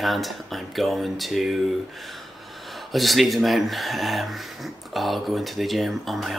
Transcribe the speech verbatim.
And I'm going to, I'll just leave the mountain, um, I'll go into the gym on my